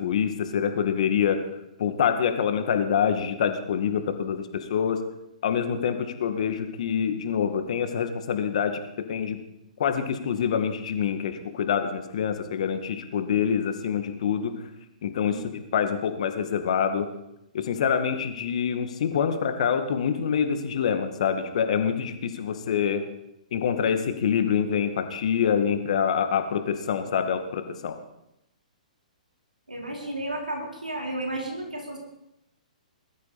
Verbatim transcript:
o Insta, será que eu deveria voltar a ter aquela mentalidade de estar disponível para todas as pessoas? Ao mesmo tempo, tipo, eu vejo que, de novo, eu tenho essa responsabilidade que depende quase que exclusivamente de mim, que é, tipo, cuidar das minhas crianças, que é garantir, tipo, deles acima de tudo. Então, isso me faz um pouco mais reservado. Eu, sinceramente, de uns cinco anos para cá, eu tô muito no meio desse dilema, sabe? Tipo, é, é muito difícil você encontrar esse equilíbrio entre a empatia e entre a, a, a proteção, sabe? A autoproteção. Eu imagino, eu acabo que, eu imagino que as suas